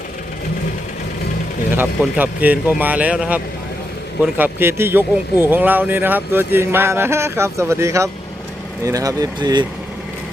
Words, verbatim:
นี่นะครับคนขับเครนก็มาแล้วนะครับคนขับเครนที่ยกองค์ปู่ของเรานี่นะครับตัวจริงมานะครับสวัสดีครับนี่นะครับ เอฟ ซี